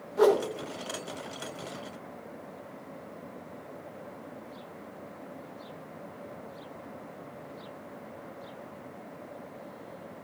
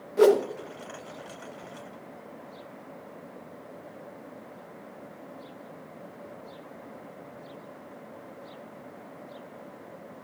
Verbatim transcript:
(no speech)